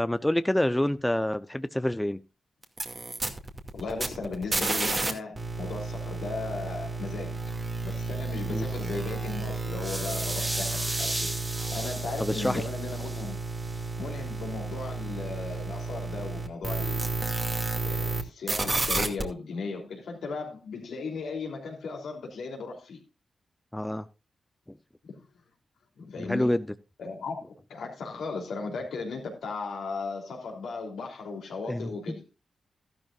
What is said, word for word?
ما تقول لي كده يا جو، انت بتحب تسافر فين؟ والله بص، انا بالنسبه لي انا موضوع السفر ده مزاج. بس انا مش مم. بسافر زي بقيه الناس اللي هو بقى بروح دهب مش عارف ايه. انا انت طب عارف ان من اشرح لي. زمان ان انا ملهم ملهم بموضوع ال- الاثار ده وموضوع ال- ال- السياحه الاثريه والدينيه وكده. فانت بقى بتلاقيني اي مكان فيه اثار بتلاقيني بروح فيه. اه، ده حلو فاهمني؟ جدا. عكسك عكسك خالص. انا متاكد ان انت بتاع سفر بقى وبحر وشواطئ وكده.